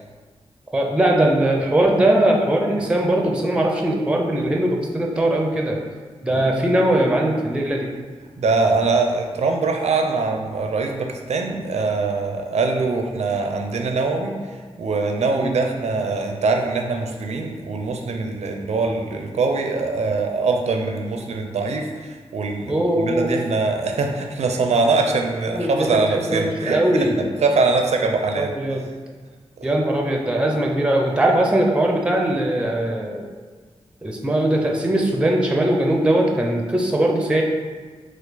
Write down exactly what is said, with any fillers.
اه لا، ده الحوار ده حوار انقسام برضه، بس انا ما اعرفش ان الحوار بين الهند وباكستان اتطور قوي كده. ده في نوى يا معلم في الليله دي. ده انا ترامب راح قعد مع رئيس باكستان، آه قال له احنا عندنا نووي، والنووي ده احنا انت عارف ان احنا مسلمين، والمسلم اللي هو القوي آه افضل من المسلم الضعيف، والقنبله دي اوه. احنا احنا صنعناها عشان نحافظ على نفسنا. وحش قوي. خاف على نفسك يا ابو حلال. ابيض. يا نهار ابيض، ده ازمه كبيره قوي. انت عارف اصلا الحوار بتاع ال- آه، اسمها ايه ده، تقسيم السودان شمال وجنوب دوت، كان قصه برضه سياسيه.